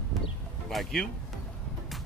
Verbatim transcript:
Like you?